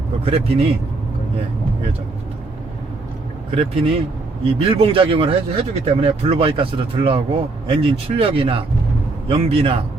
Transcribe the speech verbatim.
그 그래핀이 예, 예전부터 그래핀이 이 밀봉작용을 해주기 때문에 블루바이가스도 덜 나오고 엔진 출력이나 연비나